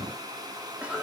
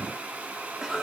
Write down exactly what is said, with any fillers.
(no speech)